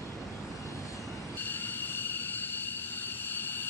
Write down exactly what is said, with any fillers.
(no speech)